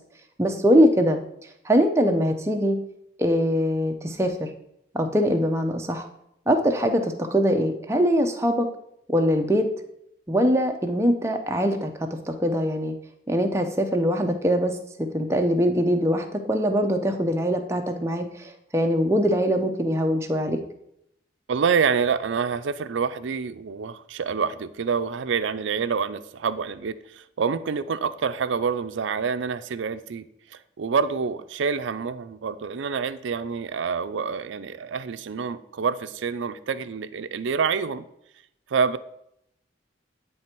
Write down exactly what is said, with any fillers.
بس قُل لي كده، هل أنت لمّا هتيجي آآ تسافر أو تنقل بمعنى أصح، أكتر حاجة تفتقدها إيه؟ هل هي أصحابك والّا البيت والّا إن أنت عيلتك هتفتقدها؟ يعني يعني أنت هتسافر لوحدك كده بس تنتقل لبيت جديد لوحدك والّا برضه هتاخد العيلة بتاعتك معاك، فيعني وجود العيلة ممكن يهوّن شوية عليك؟ والله يعني لأ، أنا هاسافر لوحدي وهاخد شقة لوحدي وكده، وهابعد عن العيلة وعن الصحاب وعن البيت. هو ممكن يكون أكتر حاجة برضه مزعلاني إن أنا هاسيب عيلتي، وبرضه شايل هَمّهم برضه، لإن أنا عيلتي يعني آآ و يعني أهلي سنّهم كبار في السن ومحتاج ال ال اللي يراعيهم. فب